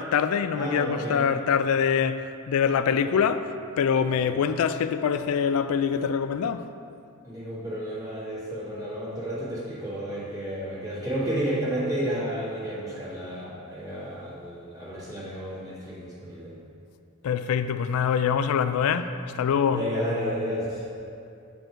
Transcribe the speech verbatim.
tarde y no me quiero acostar tarde de, de ver la película, pero ¿me cuentas qué te parece la peli que te he recomendado? Ningún problema de eso, bueno, todo el rato te explico de que creo que directamente iré a, a buscarla, a, a ver si la tengo en Netflix disponible. Perfecto, pues nada, oye, vamos hablando, ¿eh? Hasta luego. Venga, gracias.